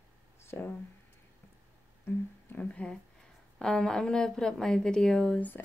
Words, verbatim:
So I'm here. Um, I'm gonna put up my videos